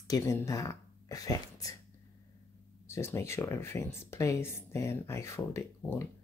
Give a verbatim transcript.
giving that effect. Just make sure everything's placed, then I fold it all